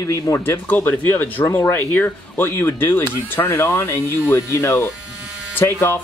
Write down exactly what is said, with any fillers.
be more difficult, but if you have a Dremel right here, what you would do is you turn it on and you would, you know, take off